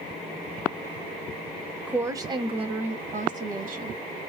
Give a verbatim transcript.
Coarse and glittering constellation.